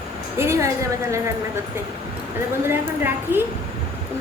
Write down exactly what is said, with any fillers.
দেরি হয়ে যাবে তাহলে রান্না করতে। তাহলে বন্ধুরা এখন রাখি।